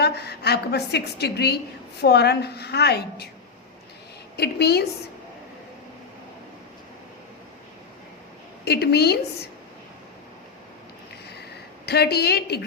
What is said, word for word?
आपके पास six degree Fahrenheit. It means it means thirty eight degree